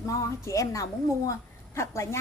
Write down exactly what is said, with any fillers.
ngon, chị em nào muốn mua thật là nhanh.